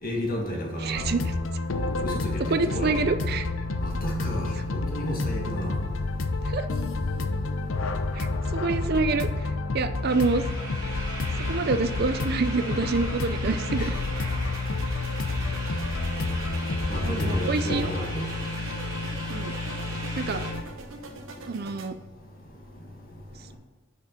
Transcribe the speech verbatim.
営利団体だから嘘ついてる。そこにつなげる。またか。本当にもう最悪だな。そこにつなげる。いや、あのそこまで私詳しくないけど、私のことに対して美味しいよ。なんかあの